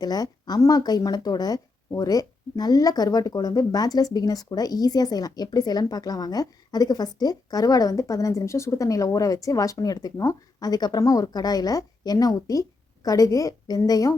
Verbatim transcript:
நேரத்தில் அம்மா கை மணத்தோட ஒரு நல்ல கருவாட்டு குழம்பு பேச்சுலர்ஸ் பிகினர்ஸ் கூட ஈஸியாக செய்யலாம். எப்படி செய்யலாம்னு பார்க்கலாம் வாங்க. அதுக்கு ஃபஸ்ட்டு கருவாடை வந்து பதினஞ்சு நிமிஷம் சுடு தண்ணியில் ஊற வச்சு வாஷ் பண்ணி எடுத்துக்கணும். அதுக்கப்புறமா ஒரு கடாயில் எண்ணெய் ஊற்றி கடுகு, வெந்தயம்,